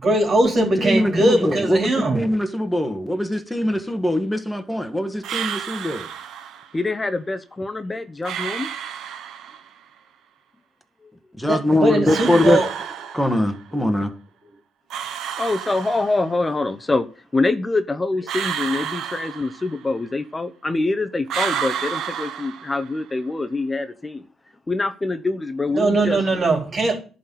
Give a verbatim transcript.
Greg Olsen became good because of him. What was his team in the Super Bowl? What was his team in the Super Bowl? You missing my point. What was his team in the Super Bowl? He didn't have the best cornerback, Josh Norman. Josh Norman, the best quarterback. Come on now. Come on now. Oh, so hold, hold, hold on, hold on. So when they good the whole season, they be trash in the Super Bowl. Is they fault? I mean, it is their fault, but they don't take away from how good they was. He had a team. We're not finna do this, bro. We no, no, no, no, no. Can't.